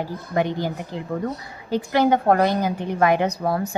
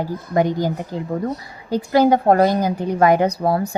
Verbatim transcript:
ಬರೀರಿ ಅಂತ ಕೇಳ್ಬೋದು. ಎಕ್ಸ್ಪ್ಲೈನ್ ದ ಫಾಲೋಯಿಂಗ್ ಅಂತೇಳಿ ವೈರಸ್, ವಾರ್ಮ್ಸ್